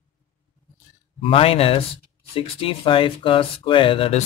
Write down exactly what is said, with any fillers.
minus sixty-five cos square, that is